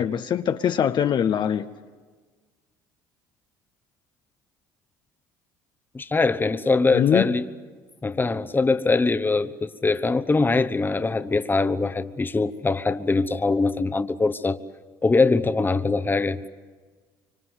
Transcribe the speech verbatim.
بس انت بتسعى وتعمل اللي عليك. مش عارف يعني السؤال ده اتسأل فاهمني؟ لي. أنا فاهم السؤال ده اتسأل لي ب- بس فاهم قلت لهم عادي، ما الواحد بيسعى والواحد بيشوف لو حد من صحابه مثلا عنده فرصة، وبيقدم طبعا على كذا حاجة.